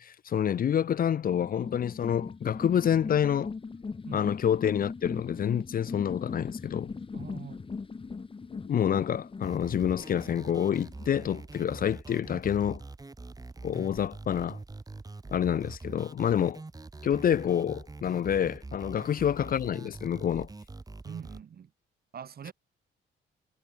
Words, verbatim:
そのね、留学担当は本当にその学部全体の、あの協定になってるので、全然そんなことはないんですけど、もうなんかあの自分の好きな専攻を行って取ってくださいっていうだけのこう大雑把なあれなんですけど、まあでも協定校なので、あの学費はかからないんですね、向こうの。うんうんうん。あ、それ